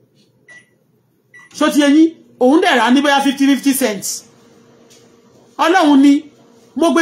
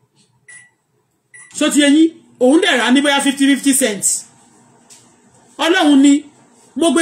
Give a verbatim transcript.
So ti ẹ̀yin òun dẹ̀ rà ní bóyá fifty fifty cents. Ọlọ́run ni mo gbé